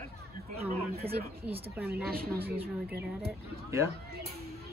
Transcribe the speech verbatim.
Because um, he used to play in the Nationals and was really good at it. Yeah?